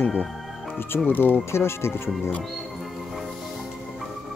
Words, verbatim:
친구, 이 친구도 캐럿이 되게 좋네요.